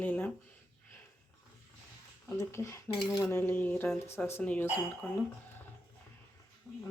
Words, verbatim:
ಇಲ್ಲ ಅದಕ್ಕೆ ನಾನು ಮನೆಯಲ್ಲಿ ಇರೋಂಥ ಸಾಸನ್ನು ಯೂಸ್ ಮಾಡಿಕೊಂಡು